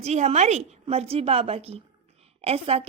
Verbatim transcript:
जी हमारी मर्जी बाबा की। ऐसा